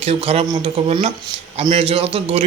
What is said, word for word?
কেউ খারাপ মতো করবেন না। আমি যত গরিব